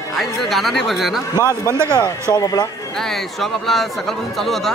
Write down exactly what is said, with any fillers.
आज सर गाणं नाही बजाय ना, मग आज बंद का शॉप आपला? नाही, शॉप आपला सकाळपासून चालू होता.